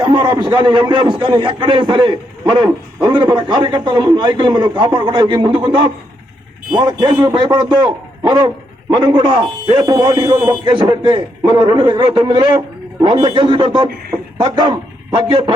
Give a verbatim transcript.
MR office కానీ MD office కానీ ఎక్కడైనా సరే మనం అందరూ మన కార్యకర్తలు మన నాయకులు మనం కాపాడుకోవడానికి ముందుకుందాం. వాళ్ళ కేసులు భయపడద్దు. మనం మనం కూడా రేపు వాళ్ళు ఈ రోజు ఒక కేసు పెడితే మనం రెండు వేల ఇరవై తొమ్మిదిలో వంద కేసులు పెడతాం. తగ్గం తగ్గే